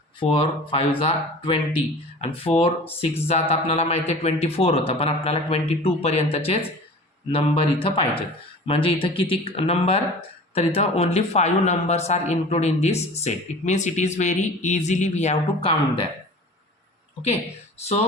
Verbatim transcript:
Four five जा twenty आणि four six जात आपल्याला माहिती आहे ट्वेंटी फोर होतं, पण आपल्याला ट्वेंटी टू पर्यंतचेच नंबर इथं पाहिजेत. म्हणजे इथं किती नंबर, तर इथं only five numbers R include in this set. It means it is very easily we have to count that. Okay, so